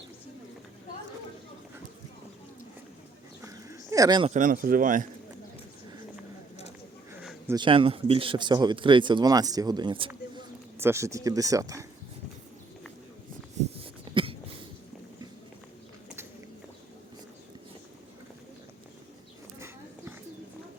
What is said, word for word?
І ринок, ринок оживає. Звичайно, більше всього відкриється о дванадцятій годині. Це ще тільки десята.